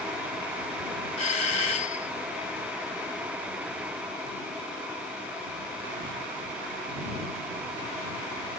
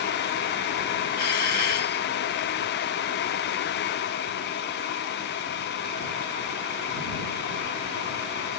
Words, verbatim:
(no speech)